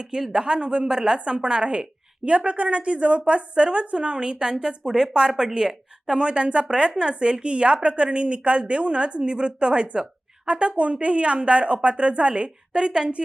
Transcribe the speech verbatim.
देखील दहा नोव्हेंबरला संपणार आहे। या प्रकरणाची जवळपास सर्वच सुनावणी त्यांच्याच पुढे पार पडली आहे, त्यामुळे त्यांचा प्रयत्न असेल की या प्रकरणी निकाल देऊनच निवृत्त व्हायचं। आता कोणतेही आमदार अपात्र झाले तरी त्यांची